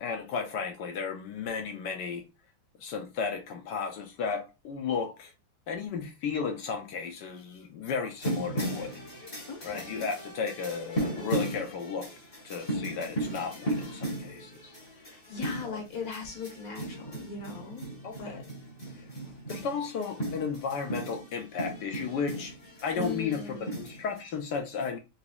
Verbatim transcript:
And quite frankly, there are many, many synthetic composites that look, and even feel in some cases, very similar to wood. Right? You have to take a really careful look to see that it's not wood in some cases. Yeah, like it has to look natural, you know? Okay. But there's also an environmental impact issue, which I don't mean it from the construction sense. I